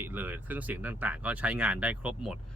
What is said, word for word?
เลยเครื่องเสียงต่างๆก็ใช้งานได้ครบหมด